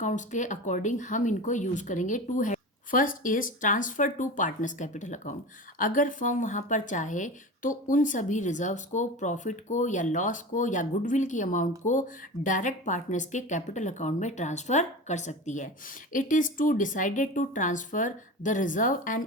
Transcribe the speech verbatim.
Accounts के according हम इनको यूज़ करेंगे। To head first is transfer to partners capital account. अगर फर्म वहाँ पर चाहे तो उन सभी रिजर्व्स को, प्रॉफिट को या लॉस को या गुडविल की अमाउंट को डायरेक्ट पार्टनर्स के कैपिटल अकाउंट में ट्रांसफ़र कर सकती है। It is to decided to transfer the reserve and